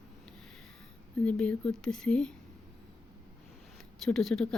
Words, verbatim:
বের করতেছি ছোট ছোট